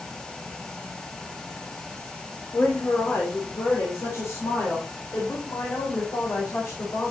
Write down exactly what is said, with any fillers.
When her eyes would burn in such a smile, that with my own methought I touched the bottom.